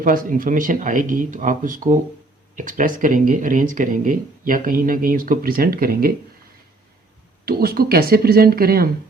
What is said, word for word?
पास information आएगी तो आप उसको एक्सप्रेस करेंगे, अरेंज करेंगे या कहीं ना कहीं उसको प्रेजेंट करेंगे। तो उसको कैसे प्रेजेंट करें हम,